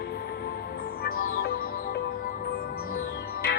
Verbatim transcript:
(no speech)